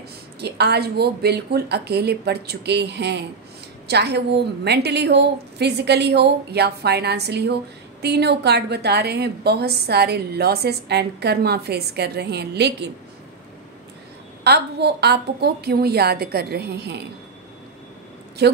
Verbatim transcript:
कि आज वो बिल्कुल अकेले पड़ चुके हैं, चाहे वो मेंटली हो, फिजिकली हो या फाइनेंशियली हो। तीनों कार्ड बता रहे हैं बहुत सारे लॉसेस एंड कर्मा फेस कर रहे हैं, लेकिन अब वो आपको क्यों याद कर रहे हैं?